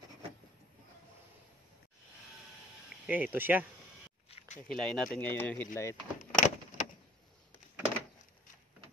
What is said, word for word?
Okay, ito siya. Hilahin natin ngayon yung headlight.